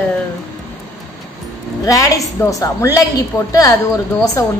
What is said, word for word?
radish dosa, முள்ளங்கி போட்டு அது ஒரு தோசை ஒன்று